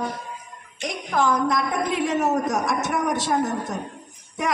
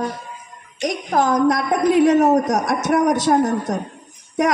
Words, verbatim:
एक नाटक लिहिलेलं होतं अठरा वर्षानंतर.